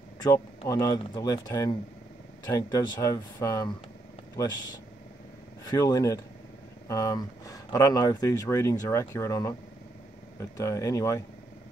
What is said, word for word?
drop. I know that the left-hand tank does have um, less fuel in it. Um, I don't know if these readings are accurate or not, but uh, anyway,